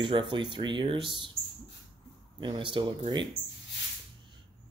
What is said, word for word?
roughly three years, and I still look great.